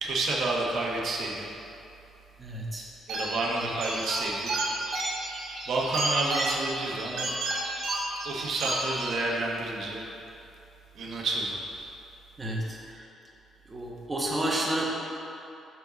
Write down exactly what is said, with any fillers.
Kösedağı kaybetseydi, evet. Ya da Varna'da kaybetseydi, Balkanlar'da atılabilirdi ama o fırsatları da değerlendirince önü açıldı. Evet. O, o savaşlara